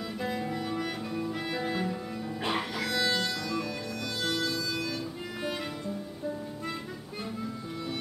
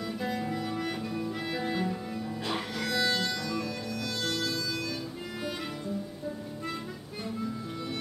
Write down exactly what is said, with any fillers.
(no speech)